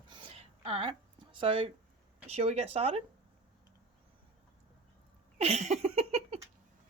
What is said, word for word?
Alright, so shall we get started?